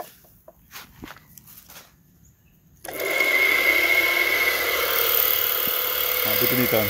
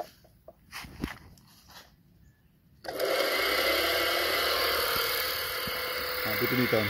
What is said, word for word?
Nah, bitte nicht an.